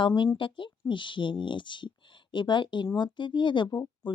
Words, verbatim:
চাউমিনটাকে মিশিয়ে নিয়েছি। এবার এর মধ্যে দিয়ে দেব